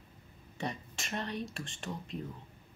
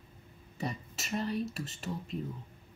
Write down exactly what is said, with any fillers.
that try to stop you.